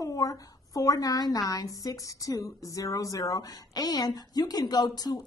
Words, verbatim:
four, four nine nine, six two zero zero. And you can go to